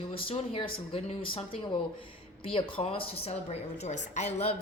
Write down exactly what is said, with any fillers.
You will soon hear some good news. Something will be a cause to celebrate and rejoice. I love